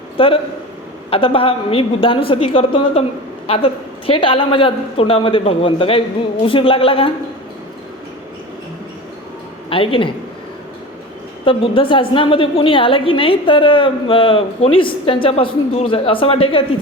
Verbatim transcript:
तर आता पहा, मी बुद्धानुसती करतो ना, तर आता थेट आला माझ्या तोंडामध्ये भगवंत. काही उशीर लागला का? आहे की नाही? तर बुद्ध शासनामध्ये कोणी आलं की नाही तर कोणीच त्यांच्यापासून दूर जाय असं वाटे का? तिथे